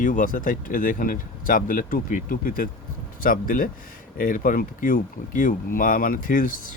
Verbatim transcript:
cube আছে, তাই এখানে চাপ দিলে টুপি, টুপিতে চাপ দিলে এরপর কিউব কিউব মানে থ্রি